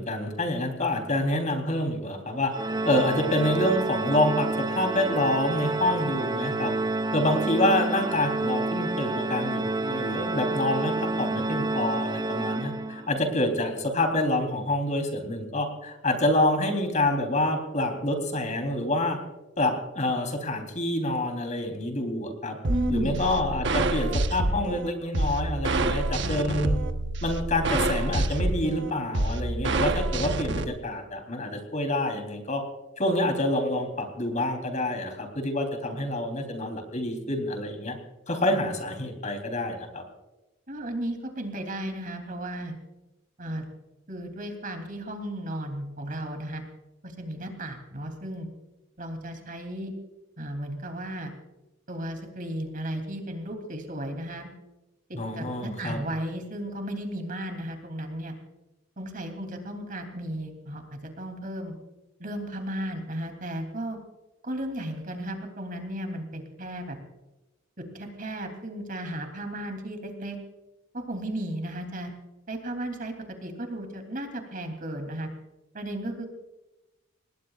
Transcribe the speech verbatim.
กัน ถ้าอย่างงั้นก็อาจจะแนะนำเพิ่มอีกอะครับว่า เอ่อ อาจจะเป็นในเรื่องของลองปรับสภาพแวดล้อมในห้องดูไหมครับ เผื่อบางทีว่าร่างกายของเราที่มันตื่นมากลางดึก หรือแบบนอนไม่พักผ่อนไม่เพียงพอ อะไรประมาณเนี้ย อาจจะเกิดจากสภาพแวดล้อมของห้องด้วยส่วนหนึ่ง ก็อาจจะลองให้มีการแบบว่าปรับลดแสง หรือว่าปรับ เอ่อ สถานที่นอน อะไรอย่างงี้ดูอะครับ อืหรือไม่ก็ม อาจจะเปลี่ยนสภาพห้องเล็ก ๆ น้อย ๆ อะไรอย่างเงี้ย จากเดิมมัน มันการจัดแสงมันอาจจะไม่ดีหรือเปล่า อะไรอย่างงี้ หรือว่าถ้าเกิดว่าเปลี่ยนบรรยากาศอะ มันอาจจะช่วยได้ ยังไงก็ช่วงเนี้ยอาจจะลอง ลองปรับดูบ้างก็ได้อะครับ เพื่อที่ว่าจะทำให้เราน่าจะนอนหลับได้ดีขึ้น อะไรอย่างเงี้ย ค่อย ๆ หาสาเหตุไปก็ได้นะครับ เออ อันนี้ก็เป็นไปได้นะคะ เพราะว่า อ่า คือด้วยความที่ห้องนอนของเรานะคะ ก็จะมีหน้าต่างเนาะ ซึ่งเราจะใช้ อ่า เหมือนกับว่าตัวสกรีนอะไรที่เป็นรูปสวย ๆ นะคะ ติอ๋อ ดกับหน้าตค่ราังบ ไว้ ซึ่งก็ไม่ได้มีม่านนะคะตรงนั้นเนี่ย สงสัยคงจะต้องการมี เอ่อ อาจจะต้องเพิ่มเรื่องผ้าม่านนะคะ แต่ก็ ก็เรื่องใหญ่เหมือนกันนะคะ เพราะตรงนั้นเนี่ยมันเป็นแค่แบบจุดแคบ ๆ ซึ่งจะหาผ้าม่านที่เล็ก ๆ ก็คงไม่มีนะคะ จะใช้ผ้าม่านไซซ์ปกติก็ดูจะ น่าจะแพงเกินนะคะ ประเด็นก็คือ